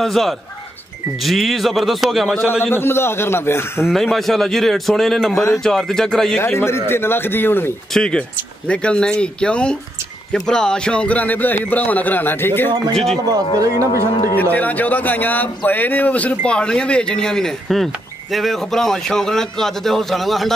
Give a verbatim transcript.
हजार जी जबरदस्त हो गया माशाल्लाह जी। मजाक करना पे नहीं माशाल्लाह जी, रेट सोने ने नंबर चार ते चेक कराइए कीमत मेरी तीन लाख दी होनी ठीक है, लेकिन नहीं क्यों कि भरा शौक कराने भरावा ना कराना ठीक है जी जी। तेरह चौदह गाइयां पे ने सिर्फ पालनियां बेचनियां भी ने ते भरावा शौक करना कद ते हो सकदा